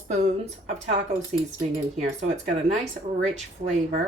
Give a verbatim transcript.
spoons of taco seasoning in here. So it's got a nice rich flavor.